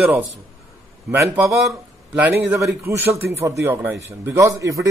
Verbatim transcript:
Also, manpower planning is a very crucial thing for the organization, because if it is